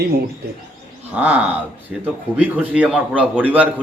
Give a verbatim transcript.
এই মুহূর্তে। হ্যাঁ, সে তো খুবই খুশি, আমার পুরো পরিবার খুশি।